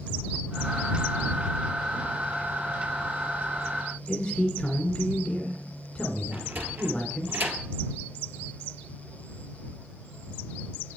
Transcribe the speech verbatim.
Is he kind to you, dear? Tell me that. You like him?